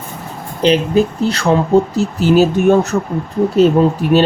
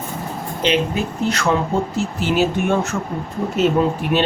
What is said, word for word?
এক ব্যক্তি সম্পত্তির তিনের দুই অংশ পুত্রকে এবং তিনের